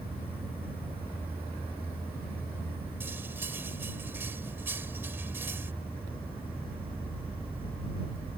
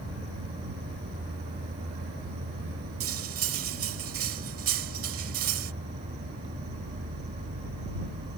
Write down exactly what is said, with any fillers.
(no speech)